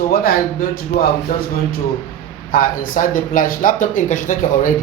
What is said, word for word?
So what I'm going to do, I'm just going to uh, insert the flash. Laptop in kashe take already.